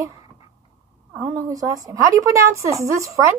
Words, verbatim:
I don't know whose last name. How do you pronounce this? Is this French?